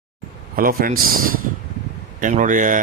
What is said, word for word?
hello friends, எங்களுடைய